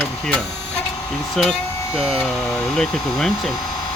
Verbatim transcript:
Over here, insert the related wrench and